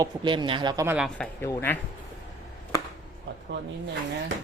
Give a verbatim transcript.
ครบทุกเล่มนะเราก็มาลองใส่ดูนะขอโทษนิดนึงนะ